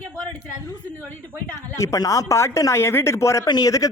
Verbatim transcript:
இப்ப நான் பாட்டு நான் என் வீட்டுக்கு போறப்ப நீ எதுக்கு